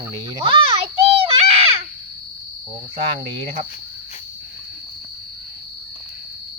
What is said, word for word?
ดีนะครับโอ้ยตีมาโครงสร้างดีนะครับ